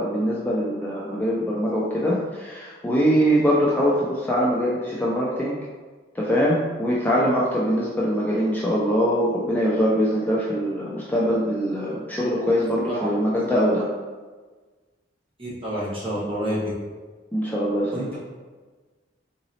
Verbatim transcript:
بالنسبة لمجال البرمجة وكده. وبرضه تحاول تبص على مجال الديجيتال ماركتينج، انت فاهم، وتتعلم اكتر بالنسبة للمجالين ان شاء الله، وربنا يرزقك بإذن الله في المستقبل بال- بشغل كويس برضه في طبعا المجال ده او ده. اكيد طبعا ان شاء الله قريب جدا. ان شاء الله يا وانت صديقي.